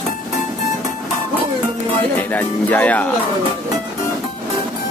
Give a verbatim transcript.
Medan Jaya.